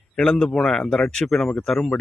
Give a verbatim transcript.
இழந்து போன அந்த ரட்சிப்பை நமக்கு தரும்படி